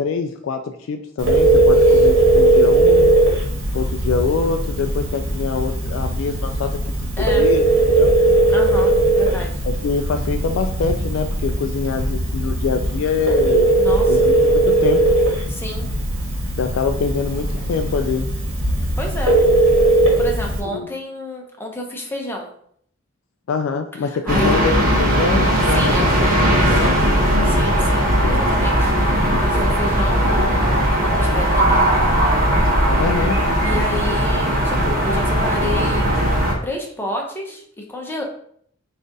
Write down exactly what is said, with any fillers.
três, quatro tipos também. Você pode comer um dia um, outro dia outro, depois quer comer a, outra, a mesma só daqui por três, entendeu? Aham, verdade. É que facilita bastante, né? Porque cozinhar no dia a dia é. Nossa. É muito tempo. Sim. Você acaba perdendo muito tempo ali. Pois é. Por exemplo, ontem, ontem eu fiz feijão. Aham, mas você cozinha mesmo? Sim. Sim, sim. Fiz o feijão, e aí, tipo, eu já separei três potes e congelei.